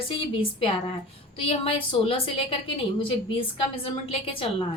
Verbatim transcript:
से ये बीस पे आ रहा है, तो ये हमारे सोलह से लेकर के नहीं, मुझे बीस का मेजरमेंट लेके चलना है।